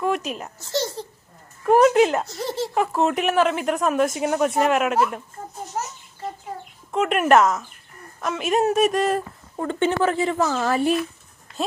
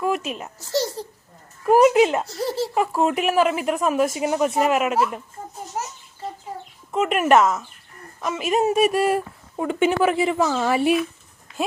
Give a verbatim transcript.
കൂട്ടില്ല കൂട്ടില്ല ആ കൂട്ടില്ലെന്ന് പറയുമ്പോൾ ഇത്ര സന്തോഷിക്കുന്ന കൊച്ചിനെ വേറെ അവിടെ കിട്ടും. കൂട്ടുണ്ടാ? ഇതെന്ത് ഇത്? ഉടുപ്പിന് പുറകെ ഒരു വാല്. ഏ